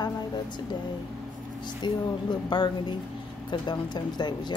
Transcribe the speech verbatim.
Highlight of today, still a little burgundy because Valentine's Day was yesterday.